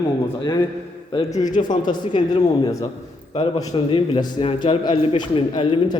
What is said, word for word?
olmayacaq. Yəni belə güclü fantastik endirim olmayacaq. Bəli, başdan deyim biləsiniz. Yəni gəlib əlli beş min, əlli min